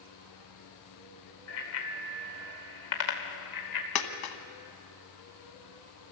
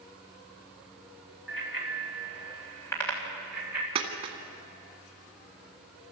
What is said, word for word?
(no speech)